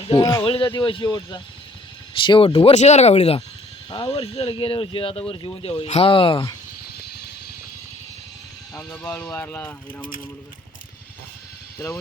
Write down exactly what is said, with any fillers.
होळीचा दिवस शेवटचा. शेवट वर्ष झालं का होळीला? हा वर्ष झालं, गेल्या वर्षी. आता वर्षी उद्या होईल. हा आमचा बाळू वारला, हिरामन मुलगा. त्याला